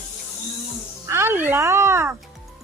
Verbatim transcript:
আল্লাহ